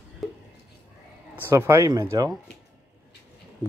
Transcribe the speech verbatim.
सफाई में जाओ।